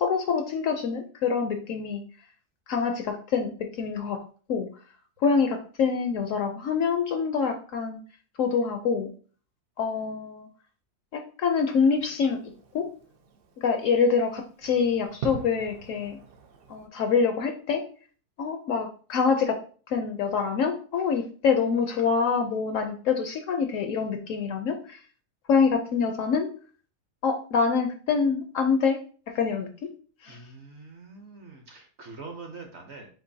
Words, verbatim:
서로서로 챙겨주는 그런 느낌이 강아지 같은 느낌인 것 같고, 고양이 같은 여자라고 하면 좀 더 약간 도도하고, 어, 약간은 독립심 있고, 그러니까 예를 들어 같이 약속을 이렇게 어, 잡으려고 할 때, 어, 막 강아지 같은 여자라면, 어, 이때 너무 좋아, 뭐, 난 이때도 시간이 돼, 이런 느낌이라면, 고양이 같은 여자는, 어, 나는 그땐 안 돼, 약간 이런 느낌? 음, 그러면은 나는